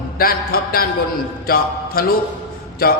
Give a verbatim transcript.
ด้านท็อปด้านบนเจาะทะลุเจาะ